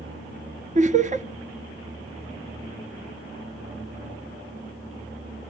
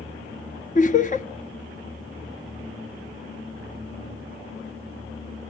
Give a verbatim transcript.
(no speech)